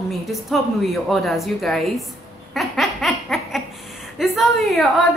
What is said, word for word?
me. Disturb me with your orders, you guys. Disturb me with your orders.